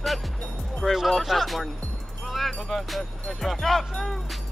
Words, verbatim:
Great wall pass, Martin. Well,